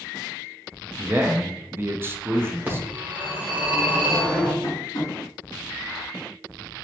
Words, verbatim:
Then the explosions.